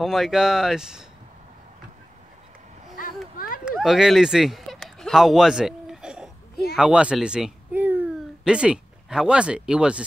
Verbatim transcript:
Oh my gosh. Okay, Lizzie. How was it? How was it, Lizzie? Lizzie, how was it? It was